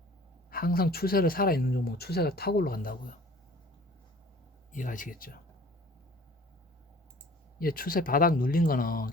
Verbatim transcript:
항상 추세를 살아있는 종목, 추세가 타고 올라간다고요. 이해가시겠죠? 예, 추세 바닥 눌린 거는